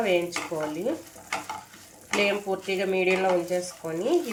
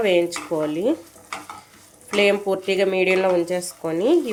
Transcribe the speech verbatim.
వేయించుకోవాలి. ఫ్లేమ్ పూర్తిగా మీడియంలో ఉంచేసుకొని